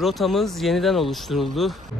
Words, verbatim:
Rotamız yeniden oluşturuldu.